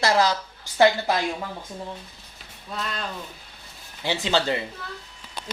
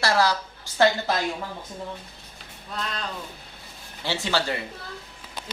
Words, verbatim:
Tara, start na tayo. Mang, buksan naman. Wow. Ayan si Mother.